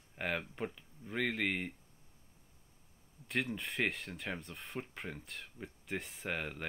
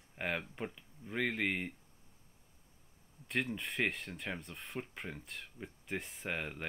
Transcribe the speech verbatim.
uh, but really didn't fit in terms of footprint with this uh,